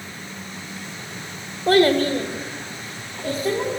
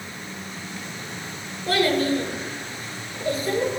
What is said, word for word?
Hola, mira. Esta es la